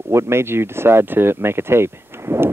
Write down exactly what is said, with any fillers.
What made you decide to make a tape?